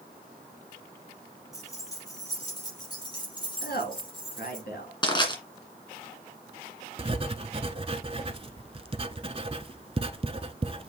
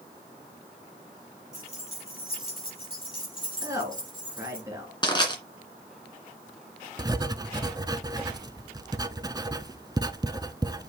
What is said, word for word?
Oh, right bell.